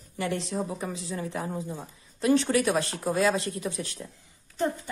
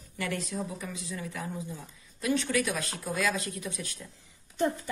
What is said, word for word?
Nedej si ho bokem, si se nevytáhnu znova. Toničku, dej to Vašíkovi a Vašík ti to přečte.